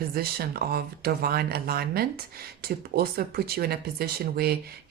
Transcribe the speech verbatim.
position of divine alignment to also put you in a position where